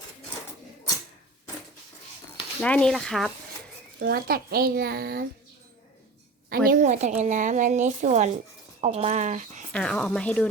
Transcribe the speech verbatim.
และอันนี้ล่ะครับหัวจากในน้ำอันนี้หัวจากในน้ำอันนี้ส่วนออกมาอ่าเอาออกมาให้ดู